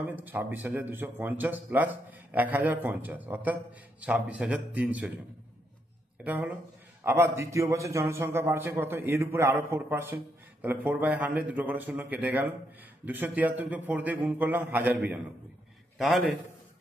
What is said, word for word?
ছাব্বিশ হাজার দুশো পঞ্চাশ প্লাস এক হাজার পঞ্চাশ অর্থাৎ ছাব্বিশ হাজার তিনশো জন, এটা হলো। আবার দ্বিতীয় বছর জনসংখ্যা বাড়ছে কত, এর উপরে আরো ফোর পার্সেন্ট, তাহলে ফোর বাই হান্ড্রেড, দুটো করে শূন্য কেটে গেল, দুশো তিয়াত্তরকে ফোর দিয়ে গুণ করলাম হাজার বিরানব্বই, তাহলে